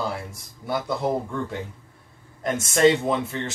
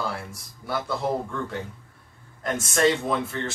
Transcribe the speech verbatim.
lines, not the whole grouping, and save one for yourself.